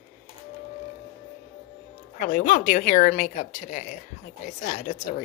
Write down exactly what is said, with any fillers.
Probably won't do hair and makeup today. Like I said, it's a